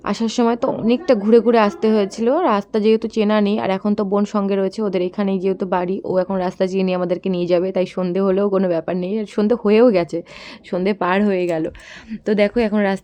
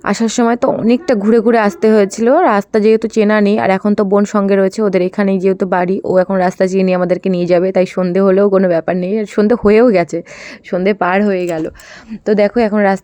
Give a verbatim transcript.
আসার সময় তো অনেকটা ঘুরে ঘুরে আসতে হয়েছিল, রাস্তা যেহেতু চেনা নেই। আর এখন তো বোন সঙ্গে রয়েছে, ওদের এখানেই যেহেতু বাড়ি, ও এখন রাস্তা চিনিয়ে আমাদেরকে নিয়ে যাবে, তাই সন্ধে হলেও কোনো ব্যাপার নেই। সন্ধে হয়েও গেছে, সন্ধে পার হয়ে গেল। তো দেখো এখন রাস্তা